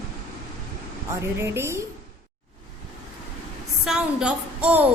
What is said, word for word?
Are you ready? Sound of O.